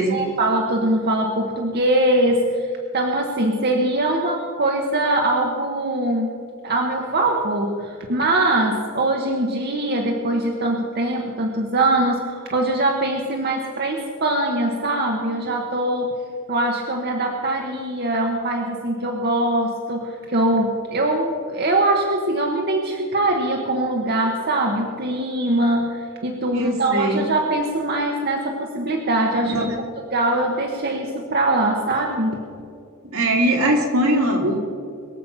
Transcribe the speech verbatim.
né, fala, todo mundo fala português. Então, assim, seria uma coisa, algo ao meu favor. Mas, hoje em dia, depois de tanto tempo, tantos anos, hoje eu já penso em mais para Espanha, sabe? Eu já tô, eu acho que eu me adaptaria, é um país, assim, que eu gosto, que eu, eu, eu acho que, assim, eu me identificaria com o lugar, sabe? O clima e tudo. Eu Então, hoje eu sei. já penso mais nessa possibilidade. Acho que Portugal eu deixei isso para lá, sabe? É, e a Espanha, o,